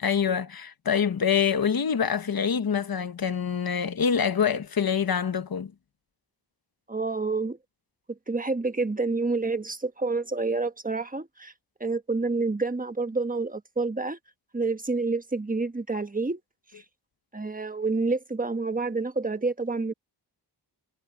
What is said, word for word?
ايوه. طيب آه، قوليلي بقى في العيد مثلا كان آه، ايه الاجواء في العيد عندكم؟ اه، كنت بحب جدا يوم العيد الصبح وانا صغيرة بصراحة. آه كنا بنتجمع برضه انا والاطفال بقى، احنا لابسين اللبس الجديد بتاع العيد. آه ونلف بقى مع بعض، ناخد عيدية طبعا من